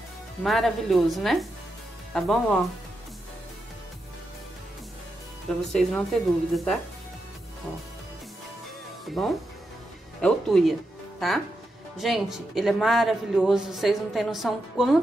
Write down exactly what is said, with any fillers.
Maravilhoso, né? Tá bom, ó? Pra vocês não ter dúvida, tá? Ó. Tá bom? É o Tuia, tá? Gente, ele é maravilhoso. Vocês não têm noção quanto